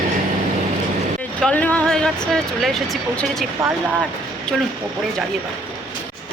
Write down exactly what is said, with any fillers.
জল নেওয়া হয়ে গেছে, চলে এসেছি, পৌঁছে গেছি পার্লার। চলুন ওপরে যাই এবার।